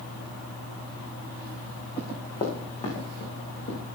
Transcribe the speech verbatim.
(no speech)